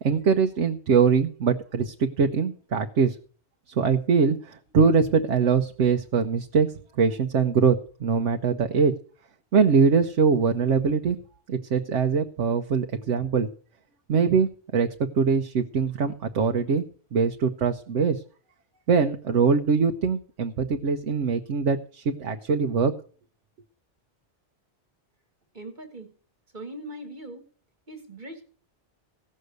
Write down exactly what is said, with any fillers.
encouraged in theory but restricted in practice. So I feel true respect allows space for mistakes, questions, and growth, no matter the age. When leaders show vulnerability, it sets as a powerful example. Maybe respect today is shifting from authority based to trust based. When role do you think empathy plays in making that shift actually work? Empathy, so in my view, is bridge